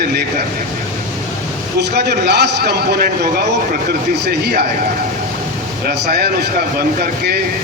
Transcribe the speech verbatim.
लेकर उसका जो लास्ट कंपोनेंट होगा वो प्रकृति से ही आएगा। रसायन उसका बन करके